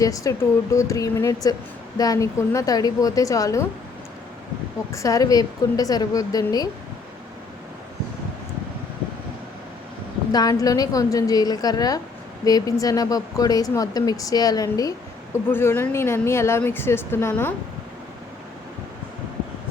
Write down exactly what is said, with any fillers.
Just two to three minutes దానికి ఉన్న తడిపోతే చాలు, ఒకసారి వేపుకుంటే సరిపోద్దండి. దాంట్లోనే కొంచెం జీలకర్ర, వేపిన శనగపప్పు కూడా వేసి మొత్తం మిక్స్ చేయాలండి. ఇప్పుడు చూడండి నేను అన్నీ ఎలా మిక్స్ చేస్తున్నానో.